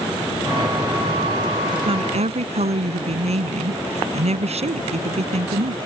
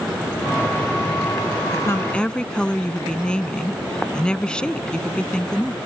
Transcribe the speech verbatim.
Come in every color you could be naming, and every shape you could be thinking of.